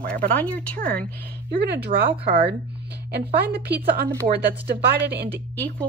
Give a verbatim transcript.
But on your turn, you're going to draw a card and find the pizza on the board that's divided into equal